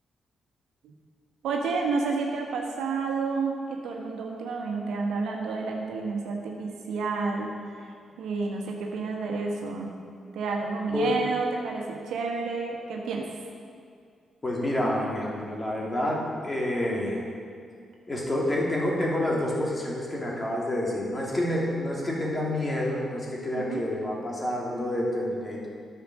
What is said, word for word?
Oye, no sé si te ha pasado que todo el mundo últimamente anda hablando de la inteligencia artificial, y no sé qué opinas de eso. ¿Te da como miedo? ¿Te parece chévere? ¿Qué piensas? Pues mira, Alejandra, la verdad, eh, esto, te- tengo, tengo las dos posiciones que me acabas de decir. No es que, me- no es que tenga miedo, no es que crea que va a pasar lo de Terminator,